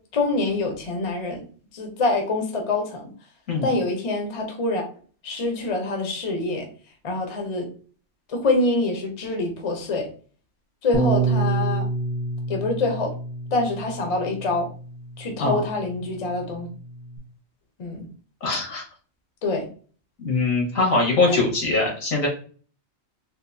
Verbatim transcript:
中年有钱男人，在公司的高层，但有一天他突然失去了他的事业，然后他的婚姻也是支离破碎，最后他也不是最后，但是他想到了一招，去偷他邻居家的东西。嗯，对，嗯，它好像一共九集，现在